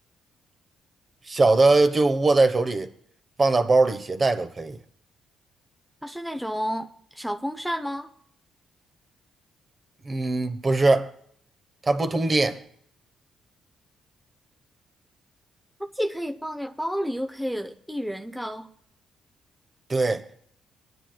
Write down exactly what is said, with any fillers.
小的就握在手里，放到包里携带都可以。它是那种小风扇吗？嗯，不是，它不通电。它既可以放在包里，又可以一人高。对，